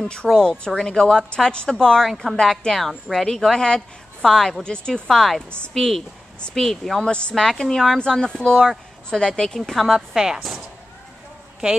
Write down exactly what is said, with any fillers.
controlled. So we're going to go up, touch the bar, and come back down. Ready? Go ahead. Five. We'll just do five. Speed. Speed. You're almost smacking the arms on the floor so that they can come up fast. Okay?